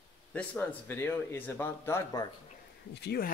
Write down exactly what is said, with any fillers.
This month's video is about dog barking. If you have